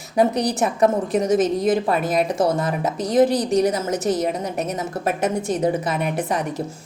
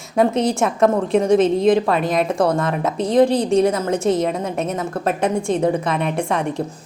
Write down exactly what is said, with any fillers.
നമുക്ക് ഈ ചക്ക മുറിക്കുന്നത് വലിയൊരു പണിയായിട്ട് തോന്നാറുണ്ട്. അപ്പോൾ ഈ ഒരു രീതിയിൽ നമ്മൾ ചെയ്യണമെന്നുണ്ടെങ്കിൽ നമുക്ക് പെട്ടെന്ന് ചെയ്തെടുക്കാനായിട്ട് സാധിക്കും.